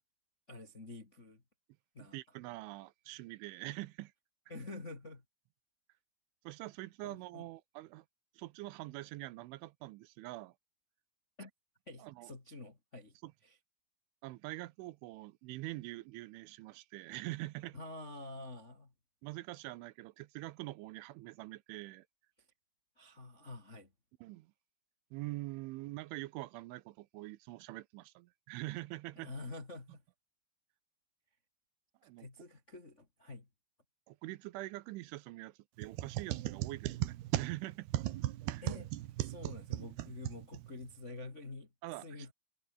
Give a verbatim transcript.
あれですね、ディープな。ディープな趣味で。そしたらそいつはあの、あれ、そっちの犯罪者にはなんなかったんですが、はい、あのそっちの、はい。そあの大学をこうにねん留留年しまして、はあ。なぜか知らないけど、哲学の方には目覚めて、はあ、はい。うん。うーん、なんかよくわかんないことをこういつも喋ってましたね。あの哲学、はい。国立大学に進むやつっておかしいやつが多いですね。え、そうなんですよ。僕も国立大学にあら進み